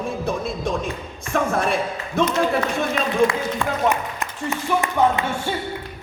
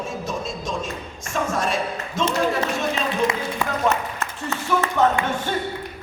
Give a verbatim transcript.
Donner, donner, donner, sans arrêt. Donc, tu as besoin d'un bloqué, tu fais quoi? Tu sautes par-dessus.